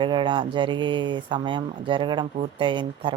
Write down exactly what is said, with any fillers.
జరగడం జరిగే సమయం జరగడం పూర్తయిన తర్వాత